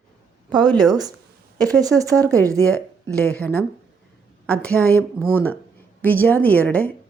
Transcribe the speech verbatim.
പൗലോസ് എഫെസോസ്യർക്ക് എഴുതിയ ലേഖനം അധ്യായം മൂന്ന്. വിജാതീയരുടെ